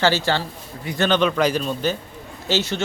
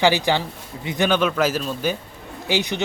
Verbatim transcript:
শাড়ি চান রিজনেবল প্রাইসের মধ্যে, এই সুযোগ